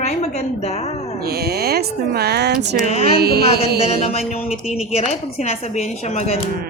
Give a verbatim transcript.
Kiray, maganda. Yes naman, Sir Ray. Gumaganda na naman yung ngiti ni Kiray pag sinasabihan niya siya maganda.